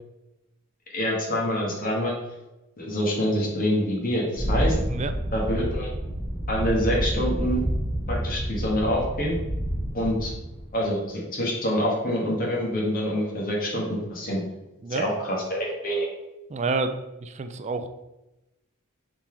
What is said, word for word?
Eher zweimal als dreimal so schnell sich drehen wie wir. Das heißt, Ja. da würde alle sechs Stunden praktisch die Sonne aufgehen und also zwischen Sonnenaufgang und Untergang würden dann ungefähr sechs Stunden passieren. Ist ja Ja. auch krass, wäre echt wenig. Ja, ich finde es auch